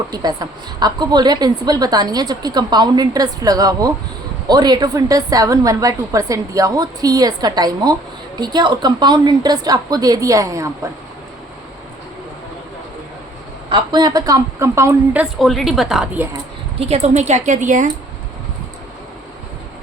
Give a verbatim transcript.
Forty पैसा। आपको बोल रहे हैं प्रिंसिपल बतानी है जबकि कंपाउंड इंटरेस्ट लगा हो और rate of interest seven one by two percent दिया हो, थ्री इयर्स का टाइम हो, ठीक है, और कंपाउंड इंटरेस्ट आपको दे दिया है। यहाँ पर आपको यहाँ पे कंपाउंड इंटरेस्ट ऑलरेडी बता दिया है, ठीक है। तो हमें क्या क्या दिया है,